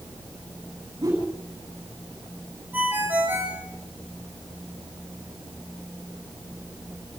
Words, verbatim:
(no speech)